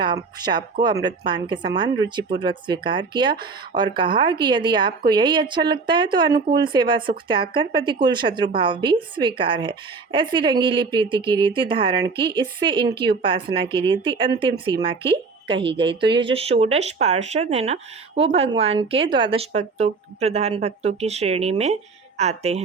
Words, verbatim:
शाप को अमृतपान के समान रुचिपूर्वक स्वीकार किया और कहा कि यदि आपको यही अच्छा लगता है तो अनुकूल सेवा सुख त्याग कर प्रतिकूल शत्रु भाव भी स्वीकार है। ऐसी रंगीली प्रीति की रीति धारण की, इससे इनकी उपासना की रीति अंतिम सीमा की कही गई। तो ये जो षोडश पार्षद है ना, वो भगवान के द्वादश भक्तों प्रधान भक्तों की श्रेणी में आते हैं।